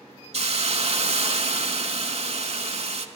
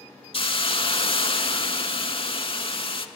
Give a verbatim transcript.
(no speech)